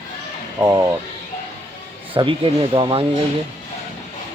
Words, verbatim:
और सभी के लिए दुआ मांगी गई है।